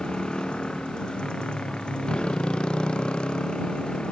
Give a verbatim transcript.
(no speech)